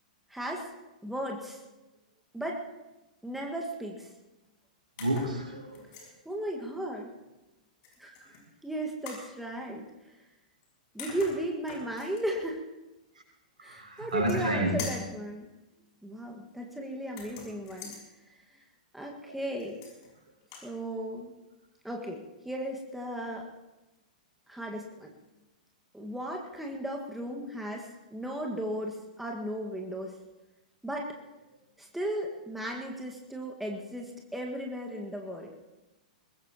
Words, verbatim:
has words but never speaks. Books. Oh my god. Yes, that's right. Did you read my mind? How did you answer Understand. that one? Wow, that's a really amazing one. Okay, so okay, here is the hardest one. What kind of room has no doors or no windows but still manages to exist everywhere in the world?